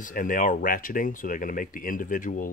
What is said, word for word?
and they are ratcheting, so they're going to make the individual